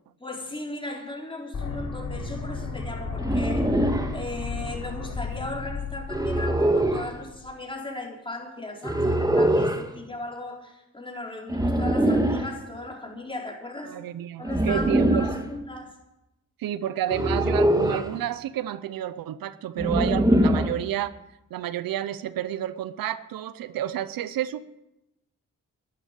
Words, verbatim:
Pues sí, mira, yo también me gustó un montón, de hecho por eso te llamo, porque eh, me gustaría organizar también algo con todas nuestras amigas de la infancia, ¿sabes? Una fiestecilla o algo donde nos reunimos todas las amigas y toda la familia, ¿te acuerdas? Madre mía, Cuando qué estábamos todas tiempos. juntas. Sí, porque además yo al- con algunas sí que he mantenido el contacto, pero hay algún- la mayoría, la mayoría les he perdido el contacto, se- te- o sea, sé, sé su